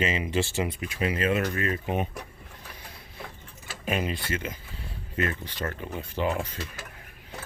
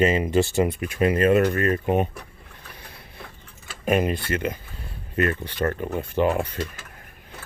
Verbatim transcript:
gain distance between the other vehicle, and you see the vehicle start to lift off.